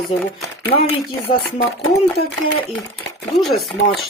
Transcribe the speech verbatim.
Навіть і за смаком таке, і дуже смачно.